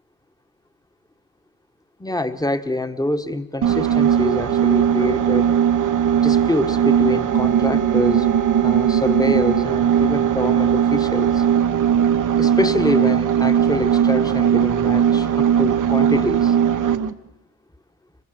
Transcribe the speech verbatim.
Yeah, exactly. And those inconsistencies actually created disputes between contractors, uh, surveyors, and even government officials, especially when actual extraction didn't match up to quantities.